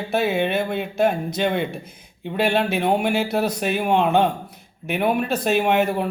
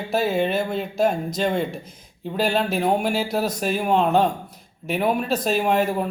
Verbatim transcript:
എട്ട് ഏഴ് ബൈ എട്ട് അഞ്ച് ബൈ എട്ട് ഇവിടെയെല്ലാം ഡിനോമിനേറ്റർ സെയിം ആണ്. ഡിനോമിനേറ്റർ സെയിം ആയതുകൊണ്ട്